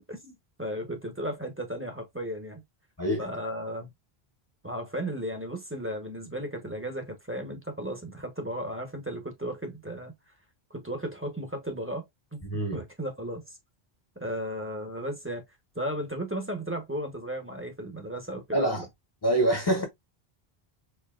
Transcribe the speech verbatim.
فكنت بتبقى في حتة تانية حرفيا يعني. ف حقيقي. فحرفيا اللي يعني بص، اللي بالنسبة لي كانت الأجازة، كانت فاهم أنت خلاص أنت خدت براءة، عارف أنت اللي كنت واخد، كنت واخد حكم وخدت براءة. مم. كده خلاص. آه بس يعني. طيب أنت كنت مثلا بتلعب كورة أنت صغير مع إيه في المدرسة أو كده ولا؟ ألعب. ايوه.